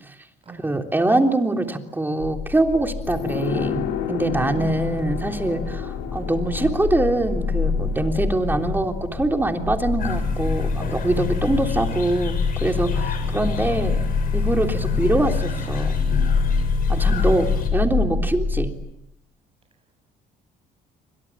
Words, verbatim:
그 애완동물을 자꾸 키워보고 싶다 그래. 근데 나는 사실 아, 너무 싫거든. 그뭐 냄새도 나는 것 같고 털도 많이 빠지는 것 같고 막 여기저기 똥도 싸고 그래서 그런데 이거를 계속 미뤄왔었어. 아 참 너 애완동물 뭐 키우지?